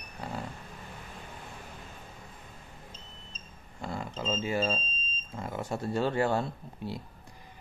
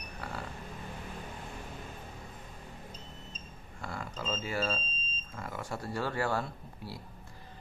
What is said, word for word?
Nah, nah kalau dia nah kalau satu jalur dia akan bunyi.